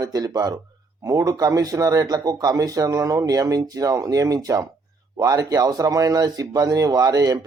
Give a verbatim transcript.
తెలిపారు. మూడు కమిషనరేట్లకు కమిషనర్లను నియమించిన నియమించాం. వారికి అవసరమైన సిబ్బందిని వారే ఎంపిక